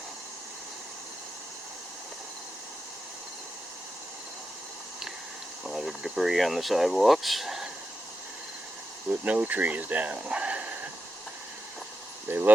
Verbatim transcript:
A lot of debris on the sidewalks, but no trees down. They love